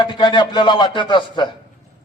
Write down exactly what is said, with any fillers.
ठिकाणी आपल्याला वाटत असतं